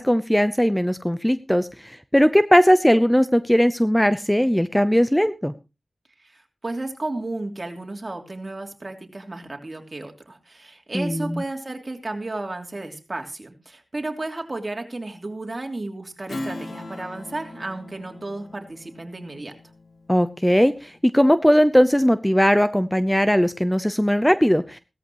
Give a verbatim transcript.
confianza y menos conflictos. Pero ¿qué pasa si algunos no quieren sumarse y el cambio es lento? Pues es común que algunos adopten nuevas prácticas más rápido que otros. Eso Mm, puede hacer que el cambio avance despacio, pero puedes apoyar a quienes dudan y buscar estrategias para avanzar, aunque no todos participen de inmediato. ok. ¿Y cómo puedo entonces motivar o acompañar a los que no se suman rápido?